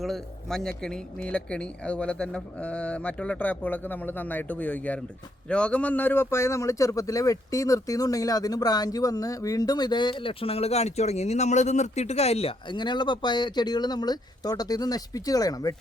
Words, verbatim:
മഞ്ഞക്കെണി, നീലക്കെണി, അതുപോലെ തന്നെ മറ്റുള്ള ട്രാപ്പുകളൊക്കെ നമ്മൾ നന്നായിട്ട് ഉപയോഗിക്കാറുണ്ട്. രോഗം വന്ന ഒരു പപ്പായ നമ്മൾ ചെറുപ്പത്തിലെ വെട്ടി നിർത്തിയെന്നുണ്ടെങ്കിൽ അതിന് ബ്രാഞ്ച് വന്ന് വീണ്ടും ഇതേ ലക്ഷണങ്ങൾ കാണിച്ചു തുടങ്ങി. ഇനി നമ്മളിത് നിർത്തിയിട്ട് കാര്യമില്ല. ഇങ്ങനെയുള്ള പപ്പായ ചെടികൾ നമ്മൾ തോട്ടത്തിൽ നിന്ന് നശിപ്പിച്ച് കളയണം.